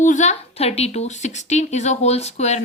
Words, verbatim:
two is a thirty-two, sixteen is a whole square